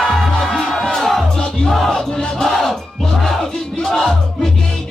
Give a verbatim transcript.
(no speech)